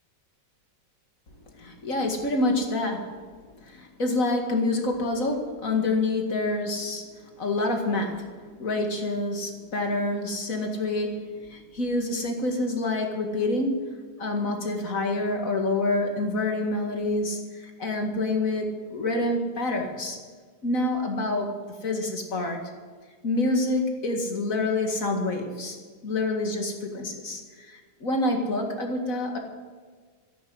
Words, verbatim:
Yeah, it's pretty much that. It's like a musical puzzle. Underneath, there's a lot of math, ratios, patterns, symmetry. He uses sequences like repeating a motif higher or lower, inverting melodies, and playing with rhythm patterns. Now, about the physicist part. Music is literally sound waves, literally just frequencies. When I plug a guitar,